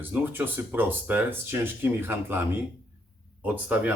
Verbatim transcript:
Znów ciosy proste z ciężkimi handlami. Odstawiamy